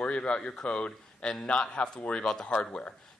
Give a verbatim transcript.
worry about your code and not have to worry about the hardware.